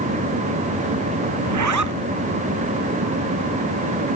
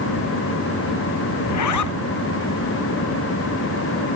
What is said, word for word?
(no speech)